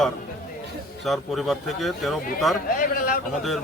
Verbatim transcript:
চার পরিবার থেকে তেরো ভোটার আমাদের